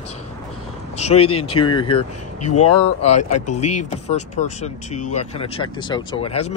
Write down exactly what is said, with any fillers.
I'll show you the interior here. You are, uh, I believe, the first person to uh, kind of check this out. So it hasn't been